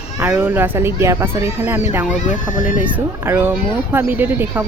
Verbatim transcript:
আৰু ল'ৰা ছোৱালীক দিয়াৰ পাছত এইফালে আমি ডাঙৰবোৰে খাবলৈ লৈছোঁ আৰু মোৰ খোৱা ভিডিঅ'টো দেখুৱাব